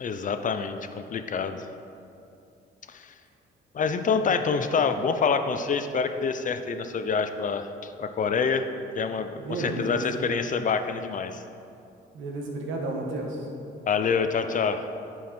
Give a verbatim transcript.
Exatamente, complicado. Mas então tá, então, Gustavo, bom falar com você. Espero que dê certo aí na sua viagem para a Coreia. Que é uma, com certeza vai ser uma Beleza. experiência bacana demais. Beleza, brigadão, Matheus. Valeu, tchau, tchau.